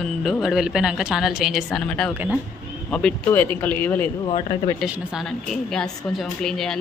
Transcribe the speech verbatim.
ఉండు వాడు వెళ్ళిపోయినాక channel change చేస్తాను అనమాట. ఓకేనా. మా బిట్టు అయితే ఇంకా లేవలేదు. వాటర్ అయితే పెట్టేసిన స్నానానికి. గ్యాస్ కొంచెం క్లీన్ చేయాలి.